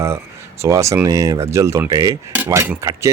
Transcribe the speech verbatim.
సువాసనని వెదజల్లుతుంటాయి. వాటిని కట్ చేసి